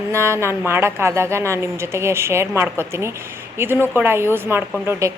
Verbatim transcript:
ನಾನು ಮಾಡೋಕ್ಕಾದಾಗ ನಾನು ನಿಮ್ಮ ಜೊತೆಗೆ ಶೇರ್ ಮಾಡ್ಕೊತೀನಿ. ಇದನ್ನು ಕೂಡ ಯೂಸ್ ಮಾಡಿಕೊಂಡು ಡೆಕ್